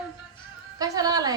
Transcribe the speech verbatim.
कशाला आलाय?